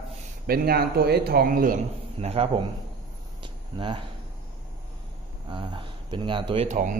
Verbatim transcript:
เป็นงานตัวเอสทองเหลืองนะครับผมนะอ่าเป็นงานตัวเอสทอง